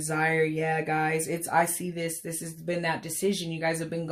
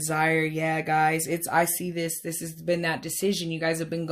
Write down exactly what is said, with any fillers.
Desire, yeah, guys, it's I see this this has been that decision. You guys have been